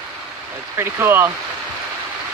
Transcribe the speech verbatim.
It's pretty cool.